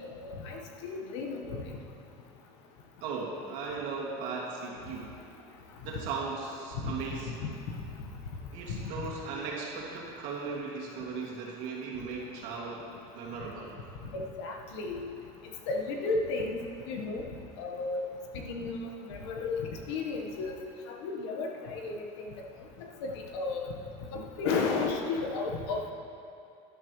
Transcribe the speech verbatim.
I still dream about it. Oh, I love Pad See That sounds amazing. It's those unexpected culinary discoveries that really make travel memorable. Exactly. It's the little things, you know. Uh, speaking of memorable experiences, have you ever tried anything that complexity or completely pushed you out of